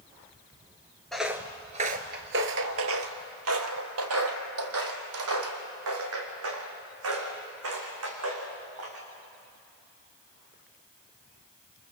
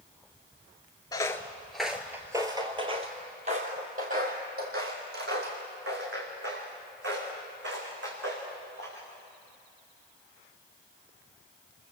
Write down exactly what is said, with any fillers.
(no speech)